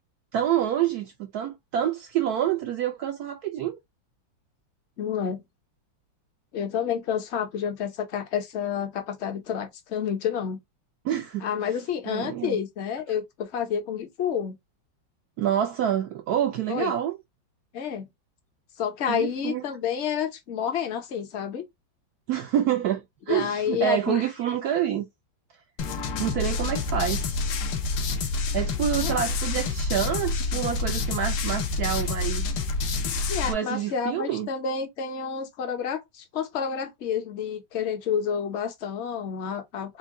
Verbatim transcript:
tão longe, tipo, tant, tantos quilômetros, e eu canso rapidinho. Não é? Eu também canso rápido, não tenho essa, ca- essa capacidade de descanso, não. Ah, mas assim, Hum. antes, né, eu, eu fazia Kung Fu. Nossa, oh, que Oi? legal. É. Só que Kung aí Fu. também era, tipo, morrendo assim, sabe? E aí, É, Kung agora, Fu nunca vi. Não sei nem como é que faz. É tipo, sei lá, tipo Jack Chan, tipo uma coisa assim, mar- marcial mais. sim, Tipo arte essa de marcial, mas filme. também tem uns coreografias, umas coreografias de que a gente usa o bastão, a, a,